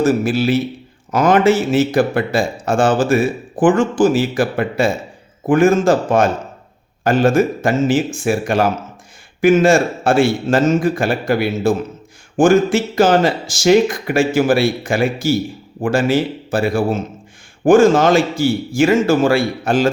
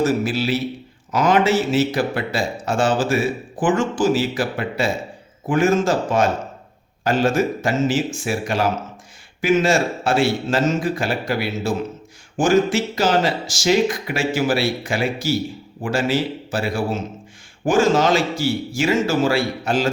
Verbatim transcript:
Milli ஆடை நீக்கப்பட்ட அதாவது கொழுப்பு நீக்கப்பட்ட குளிர்ந்த பால் அல்லது தண்ணீர் சேர்க்கலாம். பின்னர் அதை நன்கு கலக்க வேண்டும். ஒரு திக்கான ஷேக் கிடைக்கும் வரை கலக்கி உடனே பருகவும். ஒரு நாளைக்கு இரண்டு முறை அல்லது